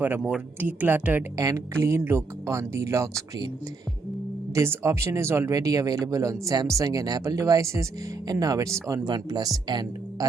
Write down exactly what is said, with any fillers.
for a more decluttered and clean look on the lock screen. This option is already available on Samsung and Apple devices, and now it's on OnePlus and